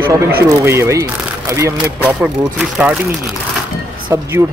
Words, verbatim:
Shopping शुरू हो गई है भाई, अभी हमने प्रॉपर ग्रोसरी स्टार्ट ही नहीं की है। सब्जी